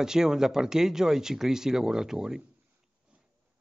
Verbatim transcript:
facevano da parcheggio ai ciclisti lavoratori.